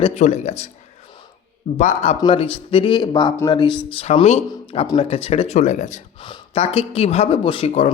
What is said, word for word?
চলে গেছে, বা আপনার স্ত্রী বা আপনার স্বামী আপনাকে ছেড়ে চলে গেছে, তাকে কিভাবে বশীকরণ